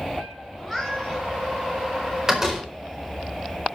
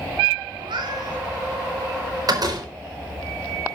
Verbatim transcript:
(no speech)